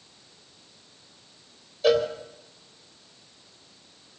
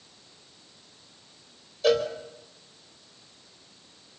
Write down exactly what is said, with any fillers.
(no speech)